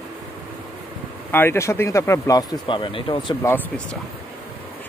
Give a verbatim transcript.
আর এটার সাথে কিন্তু আপনারা ব্লাউজ পিস পাবেন। এটা হচ্ছে ব্লাউজ পিসটা।